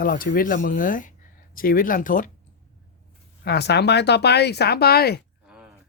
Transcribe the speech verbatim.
ตลอดชีวิตละมึงเอ้ยชีวิตลันทดอ่าสามใบต่อไปอีกสามใบ